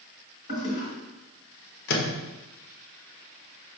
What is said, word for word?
(no speech)